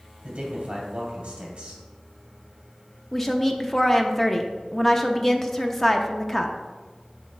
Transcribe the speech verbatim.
the dignified walking sticks. We shall meet before I am thirty, when I shall begin to turn aside from the cup.